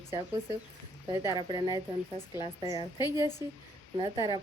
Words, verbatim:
આપું છું. તો અત્યારે આપણે નાહી ધોઈને ફર્સ્ટ ક્લાસ તૈયાર થઈ ગયા છીએ અને અત્યારે